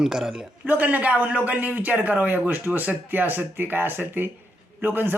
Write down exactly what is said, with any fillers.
करायला लोकांना काय आवड लोकांनी विचार करावा या गोष्टीवर सत्य असत्य काय असेल ते लोकांचं